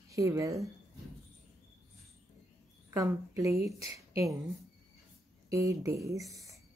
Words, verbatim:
he will complete in eight days.